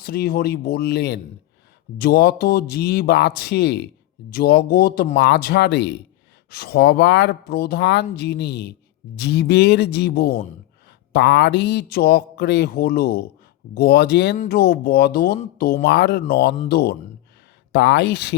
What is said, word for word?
শ্রীহরি বললেন, যত জীব আছে জগৎ মাঝারে সবার প্রধান যিনি জীবের জীবন, তারই চক্রে হলো গজেন্দ্র বদন তোমার নন্দন। তাই সে